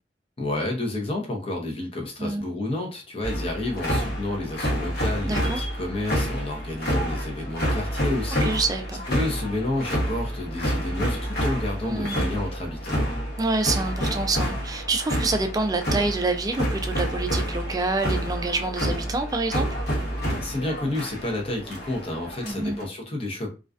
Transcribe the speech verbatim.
Ouais, deux exemples encore, des villes comme Mmh. Strasbourg ou Nantes, tu vois, elles y arrivent en soutenant les actions locales, les D'accord. petits commerces et en organisant des événements de quartier OK, aussi. je savais Si pas. tu veux, ce mélange apporte des idées neuves tout en gardant de vrais Mmh. liens entre habitants. Ouais, c'est important ça. Tu trouves que ça dépend de la taille de la ville ou plutôt de la politique locale et de l'engagement des habitants, par exemple? C'est bien connu, c'est pas la taille qui compte, hein. En fait, ça Mmh. dépend surtout des choix